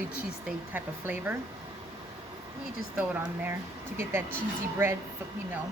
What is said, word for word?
cheesesteak type of flavor. You just throw it on there to get that cheesy bread, you know,